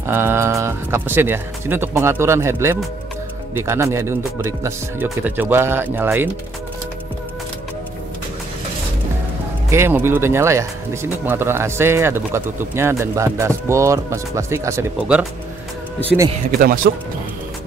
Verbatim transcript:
uh, kapesin ya. Sini untuk pengaturan headlamp di kanan ya, ini untuk brightness. Yuk kita coba nyalain. Oke, mobil udah nyala ya. Di sini pengaturan A C, ada buka tutupnya dan bahan dashboard masuk plastik, A C defogger. Di sini kita masuk.